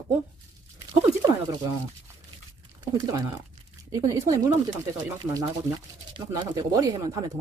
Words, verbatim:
어? 거품이 진짜 많이 나더라고요. 거품이 진짜 많이 나요. 이 그냥 이 손에 물만 묻힌 상태에서 이만큼만 나거든요. 이만큼 나는 상태고 머리에 해만 하면 더